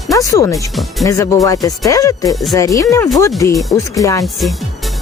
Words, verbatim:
На сонечко. Не забувайте стежити за рівнем води у склянці.